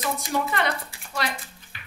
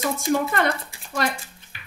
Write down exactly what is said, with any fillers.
Sentimental, hein. Ouais.